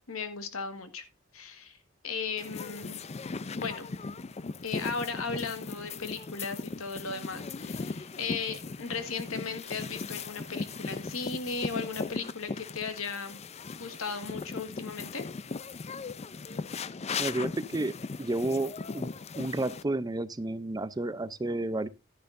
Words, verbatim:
Me han gustado mucho. Em, bueno, eh, ahora hablando de películas y todo lo demás, eh, ¿recientemente has visto alguna película en cine o alguna película que te haya gustado mucho últimamente? Mira, fíjate que llevo un, un rato de no ir al cine, hace, hace varios,